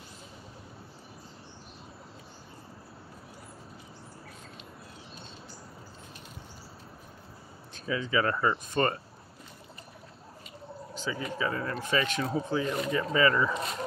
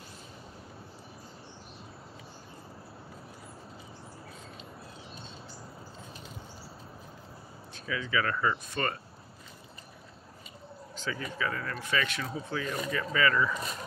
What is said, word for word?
This guy's got a hurt foot. Looks like he's got an infection. Hopefully it'll get better.